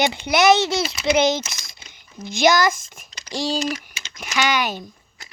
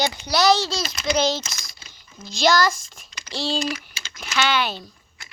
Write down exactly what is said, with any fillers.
play these breaks just in time.